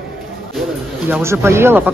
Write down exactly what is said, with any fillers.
Я уже поела.